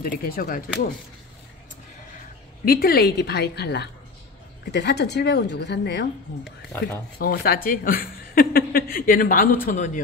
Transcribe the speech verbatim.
분들이 계셔가지고 리틀 레이디 바이칼라 그때 사천칠백 원 주고 샀네요. 어, 싸다. 그, 어 싸지? 얘는 만 오천 원이요